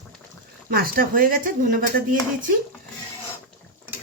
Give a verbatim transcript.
মাছটা হয়ে গেছে, ধনেপাতা দিয়ে দিয়েছি।